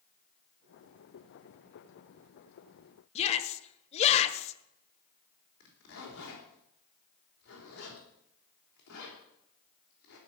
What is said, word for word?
Yes! Yes!